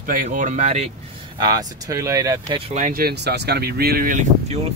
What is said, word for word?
Being automatic, uh, it's a two litre petrol engine, so it's going to be really, really fuel